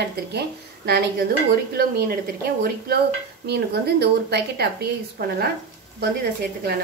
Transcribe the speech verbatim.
எடுத்துர்க்கேன். நாளைக்கு வந்து ஒரு கிலோ மீன் எடுத்துர்க்கேன். ஒரு கிலோ மீனுக்கு வந்து இந்த ஒரு பாக்கெட் அப்படியே யூஸ் பண்ணலாம். இப்போ வந்து இத சேர்த்துக்கலாம்.